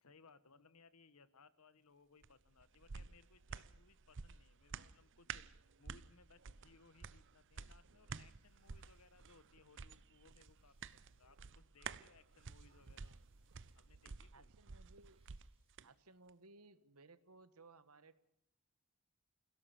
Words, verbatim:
सही बात है, मतलब यार ये यथार्थवादी लोगों को ही पसंद आती है, बट यार मेरे को इस तरह मूवीज पसंद नहीं है। मेरे को मतलब कुछ मूवीज में बस हीरो ही जीतना चाहिए लास्ट में, और एक्शन मूवीज वगैरह जो होती है हॉलीवुड की वो मेरे को काफ़ी पसंद है। आप कुछ देखते हो एक्शन मूवीज वगैरह, आपने देखी? एक्शन मूवी एक्शन मूवी मेरे को जो हमारे